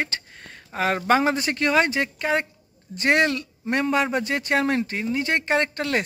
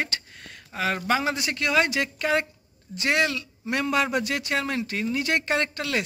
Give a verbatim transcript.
আর বাংলাদেশে কি হয় যে ক্যারেক্ট যে মেম্বার বা যে চেয়ারম্যানটি নিজেই ক্যারেক্টারলেস,